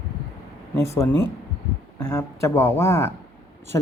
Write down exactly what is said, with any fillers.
ในส่วนนี้นะครับจะบอกว่า